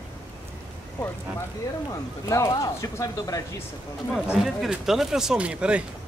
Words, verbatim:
Pô, ah. madeira, mano. Não, lá, tipo, sabe dobradiça? Mano, você ia gritando é pessoa minha, peraí.